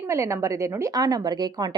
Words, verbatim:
ಮೇಲೆ ನಂಬರ್ ಇದೆ ನೋಡಿ, ಆ ನಂಬರ್ಗೆ ಕಾಂಟ್ಯಾಕ್ಟ್